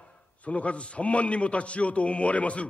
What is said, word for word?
その数三万にも達しようと思われまする。